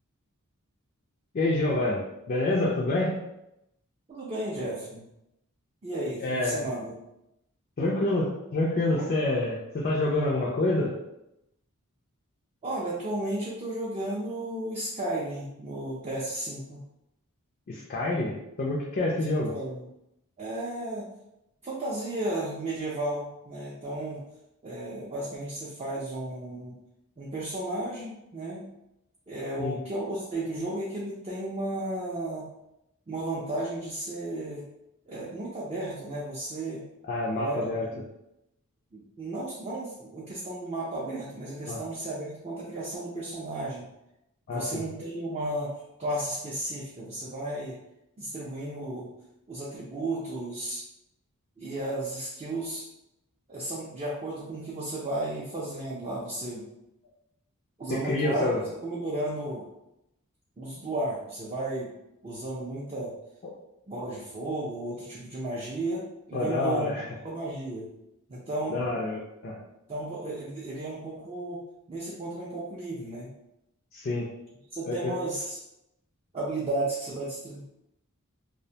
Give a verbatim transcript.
E aí, Giovanni, beleza? Tudo bem? Tudo bem, Jeff? E aí, o que que você É, manda? tranquilo, tranquilo. Você você tá jogando alguma coisa? Olha, atualmente eu tô jogando Skyrim no P S cinco. Skyrim? Sobre o que que é esse Sim, jogo? cara. É fantasia medieval, né? Então, é, basicamente você faz um, um personagem, né? É, o Sim. que eu gostei do jogo é que ele tem uma, uma vantagem de ser é, muito aberto, né? Você Ah, mapa aberto. Não, não em questão do mapa aberto, mas em Ah, questão de ser aberto quanto à criação do personagem. ah, Você sim. não tem uma classe específica, você vai distribuindo os atributos e as skills eh, são de acordo com o que você vai fazendo lá. Você, Você usando um cria o Dwarf, seu. você vai melhorando os Dwarf. Você vai usando muita bola de fogo ou outro tipo de magia e Pô, vai da melhorando hora. a magia. Da Então, hora. Ah, Então, ele, ele é um pouco, nesse ponto, ele é um pouco livre, né? sim. Você Eu- tem eu- umas habilidades que você vai distribuir.